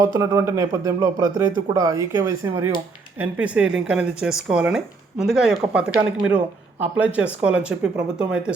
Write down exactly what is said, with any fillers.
అవుతున్నటువంటి నేపథ్యంలో ప్రతి రైతు కూడా ఈకేవైసీ మరియు ఎన్పిసిఐ లింక్ అనేది చేసుకోవాలని, ముందుగా ఈ యొక్క పథకానికి మీరు అప్లై చేసుకోవాలని చెప్పి ప్రభుత్వం అయితే